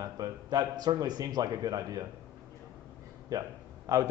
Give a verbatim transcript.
But that certainly seems like a good idea. Yeah, I would